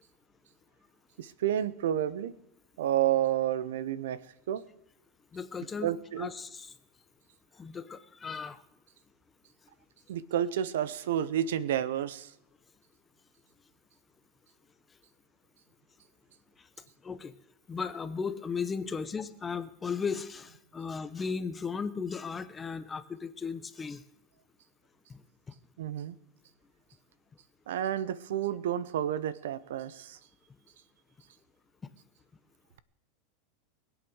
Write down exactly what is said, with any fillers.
Spain probably, or maybe Mexico. The culture Culture. as the cu- uh, The cultures are so rich and diverse. okay, but uh, both amazing choices. I have always uh, been drawn to the art and architecture in Spain. Mhm. And the food, don't forget the tapas.